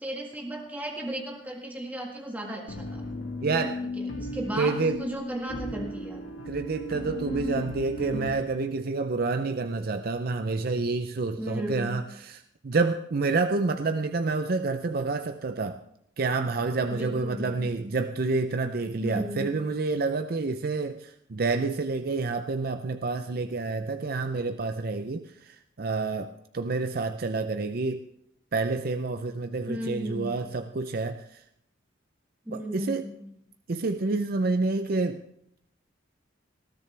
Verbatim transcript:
तेरे से एक बार कह के ब्रेकअप करके चली जाती वो ज़्यादा अच्छा था। यार ठीक है, उसके बाद कृति उसको जो करना था कर दिया। कृति इतना तो तू भी जानती है कि मैं कभी किसी का बुरा नहीं करना चाहता। मैं हमेशा यही सोचता हूँ कि हम्म। हाँ, जब मेरा कोई मतलब नहीं था मैं उसे घर से भगा सकता था कि हाँ भाग जा, मुझे कोई बिल्कुल। मतलब नहीं। जब तुझे इतना देख लिया फिर हम्म। भी मुझे ये लगा कि इसे दिल्ली से लेके यहाँ पे मैं अपने पास लेके आया था कि हाँ मेरे पास रहेगी, अ, तो मेरे साथ चला करेगी। पहले सेम ऑफिस में थे, फिर चेंज हुआ, हम्म। सब कुछ है। ब- इसे हम्म। इसे इतनी सी समझ नहीं आई कि